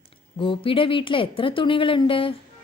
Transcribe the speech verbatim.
ഗോപിയുടെ വീട്ടിൽ എത്ര തുണികളുണ്ട്?